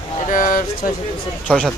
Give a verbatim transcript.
এটা ছয় সাত বছর। ছয় সাত